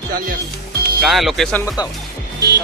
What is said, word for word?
कहाँ है लोकेशन बताओ।